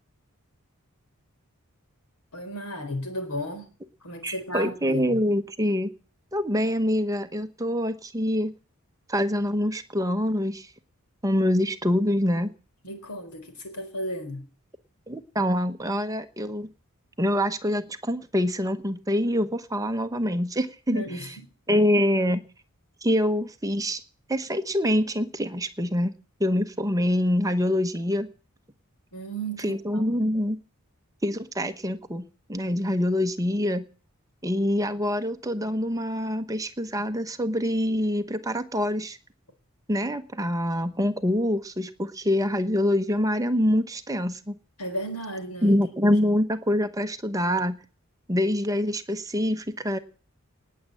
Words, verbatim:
Oi, Mari, tudo bom? Como é que você Oi, tá, amiga? Kate. Tô bem, amiga. Eu tô aqui fazendo alguns planos com meus estudos, né? Me conta, o que que você tá fazendo? Então, agora eu, eu acho que eu já te contei. Se não contei, eu vou falar novamente. É, que eu fiz recentemente, entre aspas, né? Eu me formei em radiologia, Hum, que fiz legal. um, fiz um técnico, né, de radiologia. E agora eu tô dando uma pesquisada sobre preparatórios, né, para concursos, porque a radiologia é uma área muito extensa. É verdade, né? É Tem- muita coisa para estudar, desde as específicas.